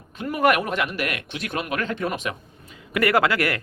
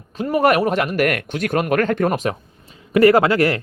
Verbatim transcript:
분모가 영으로 가지 않는데 굳이 그런 거를 할 필요는 없어요. 근데 얘가 만약에